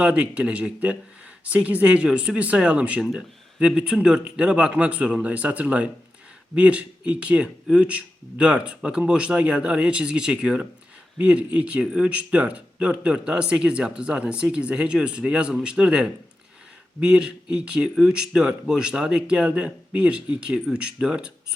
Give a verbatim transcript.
daha denk gelecekti. sekizde hece ölçüsü bir sayalım şimdi. Ve bütün dörtlüklere bakmak zorundayız. Hatırlayın. bir, iki, üç, dört. Bakın boşluğa geldi. Araya çizgi çekiyorum. bir, iki, üç, dört. dört, dört daha sekiz yaptı. Zaten sekizde hece ölçüsüyle yazılmıştır derim. bir, iki, üç, dört. Boşluğa denk geldi. bir, iki, üç, dört.